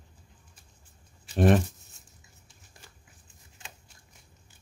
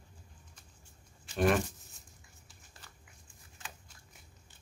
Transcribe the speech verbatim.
Hmm.